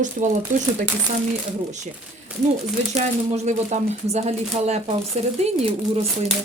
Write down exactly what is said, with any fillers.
коштувала точно такі самі гроші. Ну, звичайно, можливо, там взагалі халепа всередині у рослини,